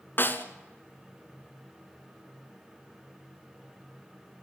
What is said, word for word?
(no speech)